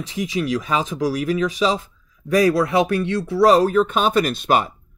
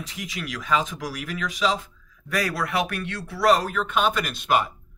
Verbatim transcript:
teaching you how to believe in yourself, they were helping you grow your confidence spot.